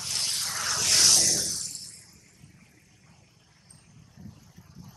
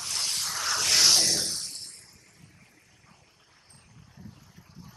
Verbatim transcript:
(no speech)